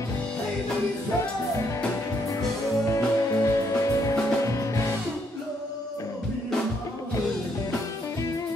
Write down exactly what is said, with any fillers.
(no speech)